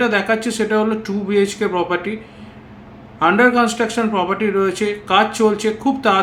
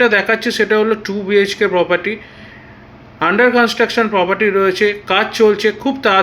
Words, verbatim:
একটা দেখাচ্ছে সেটা হলো two BHK property, under construction property রয়েছে, কাজ চলছে, খুব তাড়াতাড়ি